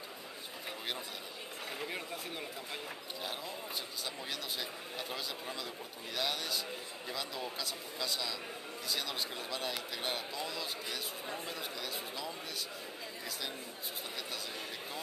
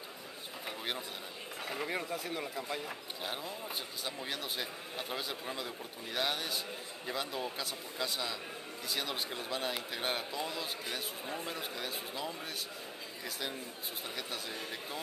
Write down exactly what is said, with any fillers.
El gobierno federal. ¿El gobierno está haciendo la campaña? Claro, está moviéndose a través del programa de oportunidades, llevando casa por casa, diciéndoles que los van a integrar a todos, que den sus números, que den sus nombres, que estén sus tarjetas de elector.